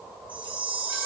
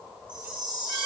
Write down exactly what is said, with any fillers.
(no speech)